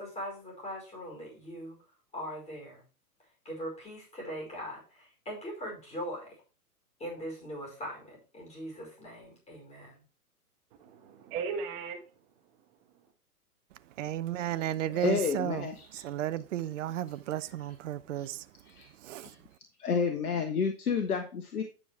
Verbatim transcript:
the size of the classroom, that you are there. Give her peace today, God, and give her joy in this new assignment. In Jesus' name, amen. Amen. Amen. And it is Amen. so. So let it be. Y'all have a blessed one on purpose. Amen. You too, Doctor C.